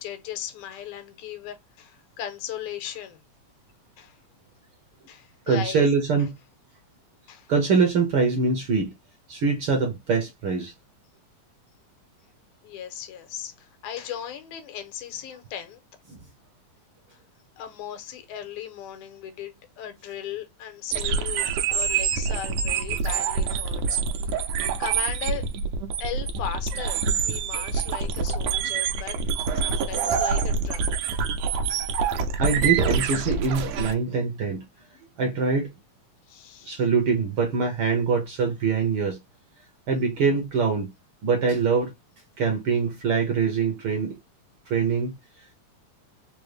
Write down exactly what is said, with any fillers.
judges smile and give consolation. Like, Consolation, consolation prize means sweet. Sweets are the best prize. yes, yes. I joined in N C C in tenth, a mossy early morning. We did a drill and slowly our legs are very badly hurt. Commander L faster. We march like a soldier, but sometimes like a drunk. I did N C C in ninth and tenth. I tried saluting, but my hand got stuck behind ears. I became clown, but I loved camping, flag raising, train, training,